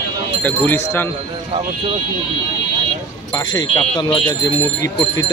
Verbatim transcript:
এটা গুলিস্তান পাশেই কাপ্তান রাজার যে মুরগি প্রতিটা